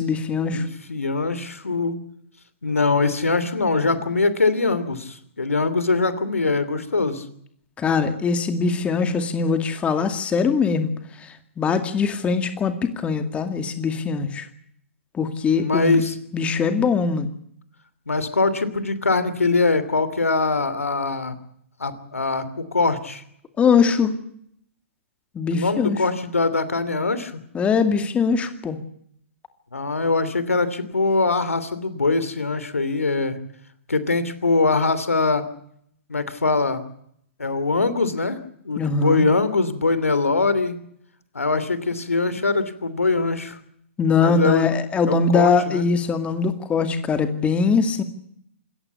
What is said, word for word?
Bife ancho. Bife ancho. Não, esse ancho não. Eu já comi aquele Angus. Aquele Angus eu já comi, é gostoso. Cara, esse bife ancho, assim, eu vou te falar sério mesmo. Bate de frente com a picanha, tá? Esse bife ancho. Porque o bi- Mas, bicho é bom, mano. mas qual tipo de carne que ele é? Qual que é a, a, a- a- o corte? Ancho. O Bife nome do ancho. corte da, da carne é ancho? É, bife ancho, pô. Ah, eu achei que era tipo a raça do boi, esse ancho aí. É... Porque tem tipo a raça, como é que fala? É o Angus, né? O de boi Aham. Angus, boi Nelore. Aí eu achei que esse ancho era tipo boi ancho. Não, Mas é não, o, é, é o é o nome da. corte, né? Isso, é o nome do corte, cara. É bem assim.